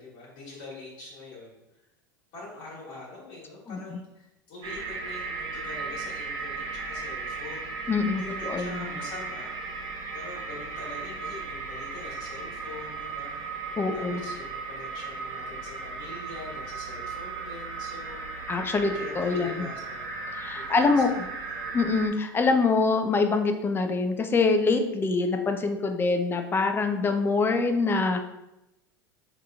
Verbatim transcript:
'Di ba, digital age ngayon. Parang araw-araw, eh, 'no, parang Mm. umiikot na yung mundo talaga sa internet tsaka cellphone. Mm, Hindi naman totoo siya yan. masama, pero gano'n talaga, eh, kasi yung balita nasa cellphone, 'di ba? Tapos Oo. yung connection natin sa pamilya nasa cellphone din. So, Actually, hindi totoo natin yan. maiiwasan dito Alam mo sa ano mm, alam mo maibanggit ko na rin kasi lately napansin ko din na parang the more na